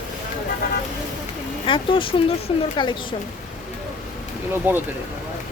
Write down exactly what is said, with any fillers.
এত সুন্দর সুন্দর কালেকশন, এগুলো বড়দের